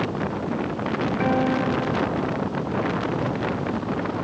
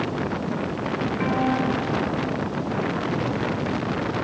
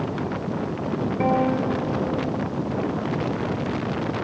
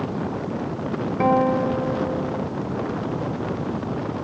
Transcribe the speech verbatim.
(no speech)